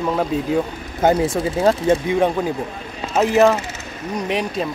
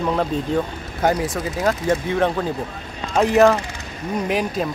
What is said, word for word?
Mangna video kai meso ketenga ya view rangko nibo. Aya main temple